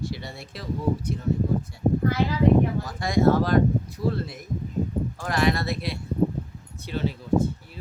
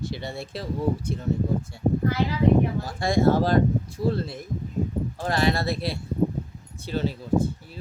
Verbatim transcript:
সেটা দেখে ও চিরুনি করছে। মাথায় আবার চুল নেই, আবার আয়না দেখে চিরুনি করছে।